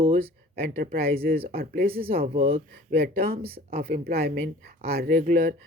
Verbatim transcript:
those enterprises or places of work where terms of employment are regular